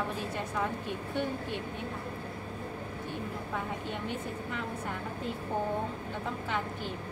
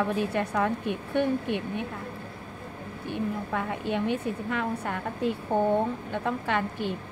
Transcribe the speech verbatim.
พอดีจะซ้อนกลีบครึ่งกลีบนี่ค่ะจิ้มลงไปค่ะเอียงวิธีสี่สิบห้าองศาก็ตีโค้งแล้วต้องการกลีบ